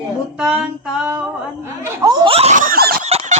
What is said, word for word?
Butang, tao, ano. Oh!